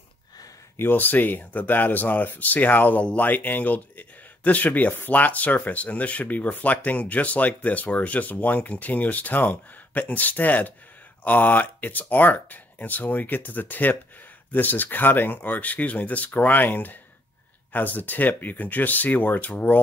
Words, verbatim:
you will see that that is on a, see how the light angled, this should be a flat surface, and this should be reflecting just like this, where it's just one continuous tone. But instead, uh, it's arced. And so when we get to the tip, this is cutting, or excuse me, this grind has the tip. You can just see where it's rolling.